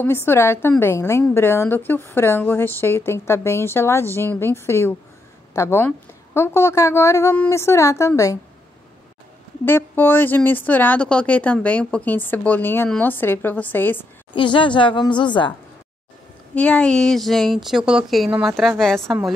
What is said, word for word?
Vou misturar também, lembrando que o frango, o recheio tem que estar bem geladinho, bem frio, tá bom? Vamos colocar agora e vamos misturar também. Depois de misturado, coloquei também um pouquinho de cebolinha, não mostrei pra vocês, e já já vamos usar. E aí, gente, eu coloquei numa travessa molho